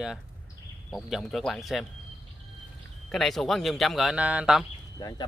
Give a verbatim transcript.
một vòng cho các bạn xem. Cái này xù khoảng nhiêu trăm rồi anh, anh Tâm? Dạ,